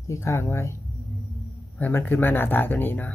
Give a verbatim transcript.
ที่ค้างไว้ให้มันขึ้นมาหน้าตาตัวนี้เนาะ